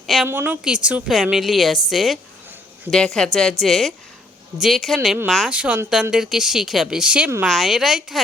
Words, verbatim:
এমনও কিছু ফ্যামিলি আছে দেখা যায় যে যেখানে মা সন্তানদেরকে শিখাবে সে মায়েরাই থাকে